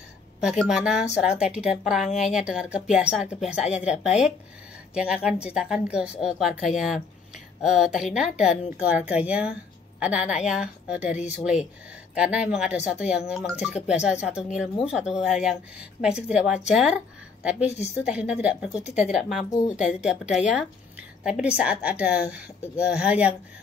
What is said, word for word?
bagaimana seorang Teddy dan perangainya dengan kebiasaan-kebiasaan yang tidak baik yang akan diceritakan ke uh, keluarganya uh, Tehlina dan keluarganya anak-anaknya uh, dari Sule. Karena memang ada satu yang memang jadi kebiasaan, satu ilmu, satu hal yang magic tidak wajar, tapi di situ Tehlina tidak berkutik dan tidak mampu dan tidak berdaya. Tapi di saat ada uh, hal yang